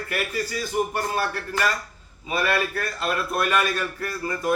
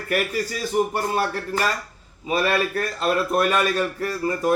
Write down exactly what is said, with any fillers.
K T C super മാർക്കറ്റിന്റെ മുതലാളിക്ക് അവരുടെ തൊഴിലാളികൾക്ക് ഇന്ന്